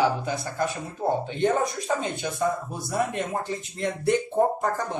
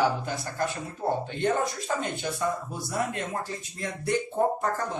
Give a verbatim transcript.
Tá? Essa caixa é muito alta. E ela justamente, essa Rosane é uma cliente minha de Copacabana.